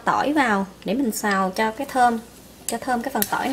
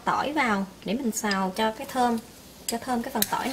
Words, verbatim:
tỏi vào để mình xào cho cái thơm, cho thơm cái phần tỏi này.